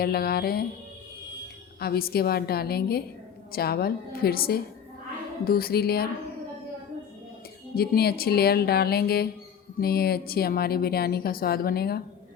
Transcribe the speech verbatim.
लगा रहे हैं। अब इसके बाद डालेंगे चावल, फिर से दूसरी लेयर। जितनी अच्छी लेयर डालेंगे उतनी अच्छी हमारी बिरयानी का स्वाद बनेगा।